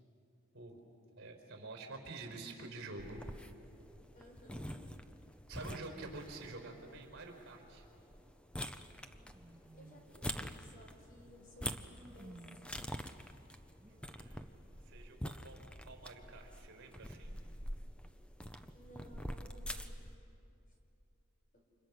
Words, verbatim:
Uh, é, é uma ótima pedida esse tipo de jogo. Sabe um jogo que é bom de se jogar também? Mario Kart. Você jogou qual Mario Kart? Você lembra assim?